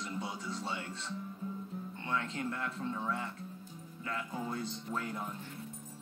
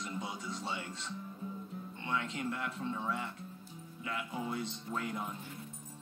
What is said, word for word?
in both his legs. When I came back from Iraq, that always weighed on me.